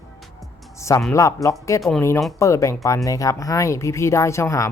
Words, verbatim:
สำหรับล็อกเก็ตองค์นี้น้องเปิดแบ่งปันนะครับให้พี่ๆได้เช่าหา